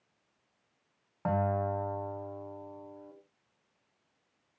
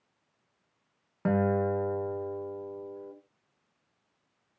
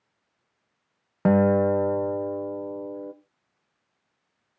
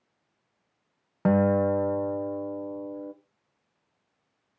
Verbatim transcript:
(no speech)